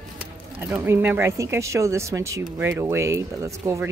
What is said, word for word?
I don't remember. I think I showed this one to you right away, but let's go over to